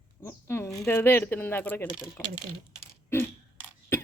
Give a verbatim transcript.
இந்த இதை எடுத்துருந்தா கூட கிடைச்சிருக்கோம்.